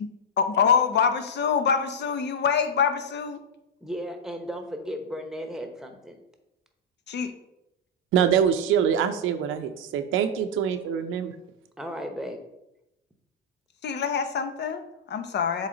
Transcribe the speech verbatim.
Oh, oh, Barbara Sue, Barbara Sue, you wake, Barbara Sue? Yeah, and don't forget Burnett had something. She... No, that was Sheila. I said what I had to say. Thank you, Twin, for remembering. All right, babe. Sheila had something? I'm sorry.